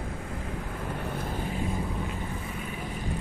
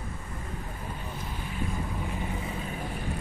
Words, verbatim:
(no speech)